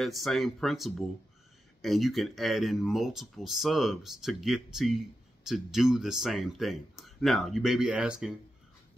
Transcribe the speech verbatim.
that same principle, and you can add in multiple subs to get to to do the same thing. Now, you may be asking,